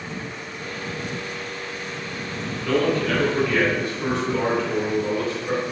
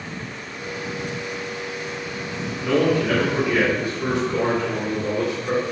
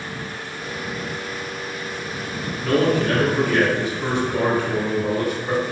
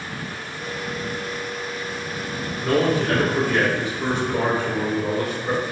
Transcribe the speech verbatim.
No one can ever forget his first guard tour with all its